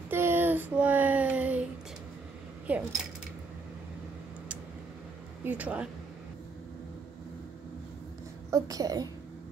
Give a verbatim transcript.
this light. Here. You try. Okay.